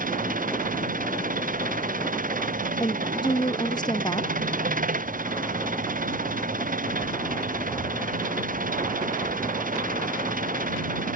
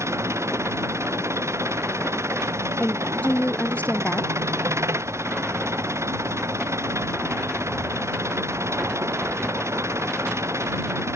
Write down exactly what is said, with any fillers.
And do you understand that?